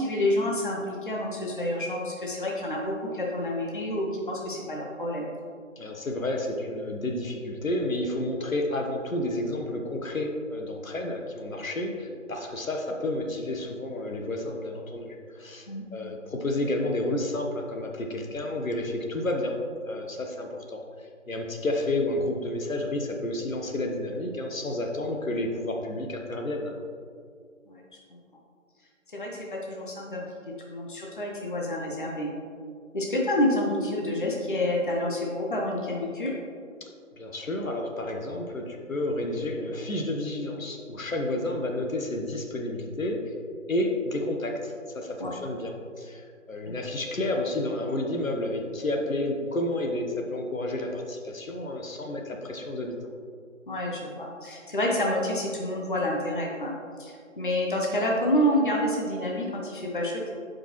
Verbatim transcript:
motiver les gens à s'impliquer avant que ce soit urgent? Parce que c'est vrai qu'il y en a beaucoup qui attendent la mairie ou qui pensent que c'est pas leur problème. Heu, c'est vrai, c'est une des difficultés, mais il faut montrer avant tout des exemples concrets, heu, d'entraide qui ont marché, parce que ça, ça peut motiver souvent, heu, les voisins, bien entendu. Mmh. Heu, proposer également des rôles simples, hein, comme appeler quelqu'un ou vérifier que tout va bien, heu, ça c'est important. Et un petit café ou un groupe de messagerie, ça peut aussi lancer la dynamique, hein, sans attendre que les pouvoirs publics interviennent. Ouais, je comprends. C'est vrai que c'est pas toujours simple d'impliquer tout le monde, surtout avec les voisins réservés. Est-ce que tu as un exemple d'outil ou de geste qui aide à lancer le groupe avant une canicule? Bien sûr, alors par exemple, tu peux rédiger une fiche de vigilance où chaque voisin va noter ses disponibilités et des contacts. Ça, ça Ouais. fonctionne bien. Euh, Une affiche claire aussi dans un hall d'immeuble avec qui appeler ou comment aider. Ça peut encourager la participation, hein, sans mettre la pression aux habitants. Ouais, je vois. C'est vrai que ça motive si tout le monde voit l'intérêt, quoi. Mais dans ce cas-là, comment garder cette dynamique quand il fait pas chaud